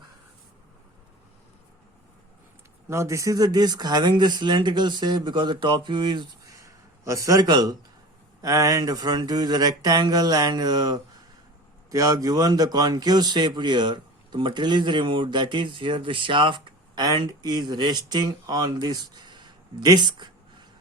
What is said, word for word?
Now this is a disc having this cylindrical shape because the top view is a circle and the front view is a rectangle, and uh, they have given the concave shape here. The material is removed, that is here the shaft and is resting on this disc,